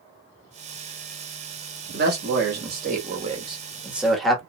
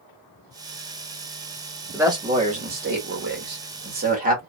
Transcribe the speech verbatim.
The best lawyers in the state were Whigs, and so it happened